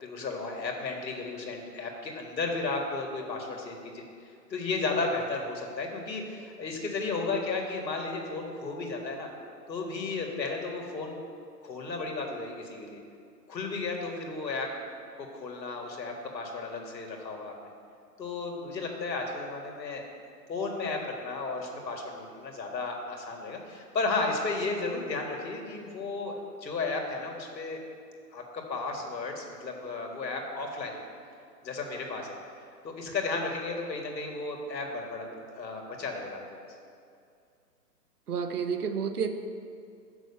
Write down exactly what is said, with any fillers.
फिर उस अलावा ऐप में एंट्री करी उस एंट ऐप के अंदर फिर आप कोई पासवर्ड सेव कीजिए। तो ये ज़्यादा बेहतर हो सकता है क्योंकि इसके ज़रिए होगा क्या कि मान लीजिए फ़ोन खो भी जाता है ना, तो भी पहले तो वो फ़ोन खोलना बड़ी बात हो जाएगी किसी के लिए। खुल भी गया तो फिर वो ऐप को खोलना, उस ऐप का पासवर्ड अलग से रखा होगा आपने। तो मुझे लगता है आज के ज़माने में फ़ोन में ऐप रखना और उसमें पासवर्ड ढूँढना ज़्यादा आसान रहेगा। पर हाँ, इस पे ये ज़रूर ध्यान रखिए कि वो जो ऐप है ना, उसपे आपका पासवर्ड्स मतलब वो ऐप ऑफ़लाइन हो, जैसा मेरे पास है। तो इसका ध्यान रखेंगे तो कहीं न कहीं वो ऐप गड़बड़ अ, बचा रहेगा आपके पास। वाक़ई देखिए बहुत ही